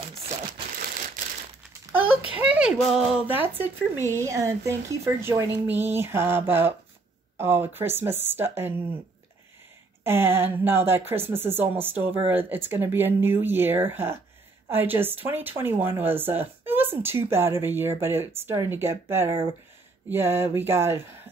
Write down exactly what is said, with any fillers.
So, okay, well, that's it for me, and thank you for joining me uh, about all the Christmas stuff. And and now that Christmas is almost over, it's going to be a new year. Uh, I just twenty twenty-one was a it wasn't too bad of a year, but it's starting to get better. Yeah, we got